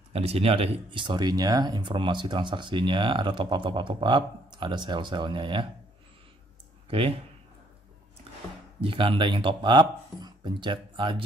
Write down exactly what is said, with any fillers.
Nah, di sini ada historinya, informasi transaksinya, ada top up, top up, top up, ada sell-sellnya ya. Oke. Jika Anda ingin top up, pencet aja